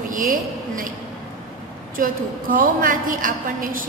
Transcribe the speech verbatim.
ये नहीं। चौथुं, घऊमांथी आपणने